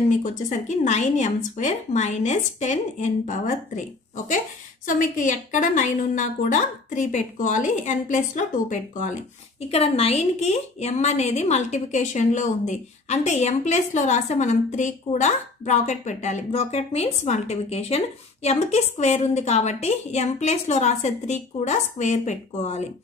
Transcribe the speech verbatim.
మీకు వచ్చేసరికి nine M square minus ten ఎన్ power three. Okay, so మీకు ఎక్కడ నైన్ ఉన్నా కూడా త్రీ పెట్టుకోవాలి, ఎన్ ప్లస్లో టూ పెట్టుకోవాలి. ఇక్కడ నైన్కి ఎం అనేది మల్టిప్లికేషన్లో ఉంది అంటే ఎం ప్లస్లో రాస్తే మనం త్రీ కూడా బ్రాకెట్ పెట్టాలి. Bracket means multiplication. ఎంకి స్క్వేర్ ఉంది కాబట్టి ఎం ప్లస్లో రాసే త్రీ కూడా స్క్వేర్ పెట్టుకోవాలి.